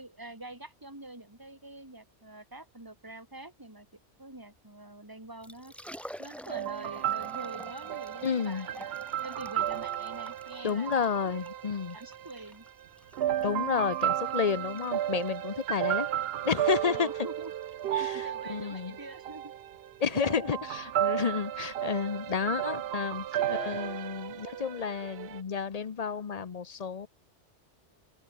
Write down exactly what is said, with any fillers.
gay gắt giống như những cái cái nhạc rap underground khác, nhưng mà chỉ có nhạc đan vâu nó nó là đời đời thường đó, ví dụ như là em vì vì cho mẹ này nghe đúng rồi, ừ. cảm xúc liền. Đúng rồi, cảm xúc liền đúng không? Mẹ mình cũng thích bài đấy đấy. Đó, à, à, nói chung là nhờ đen vâu mà một số